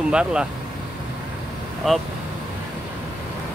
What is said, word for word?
Sumbar lah. Up.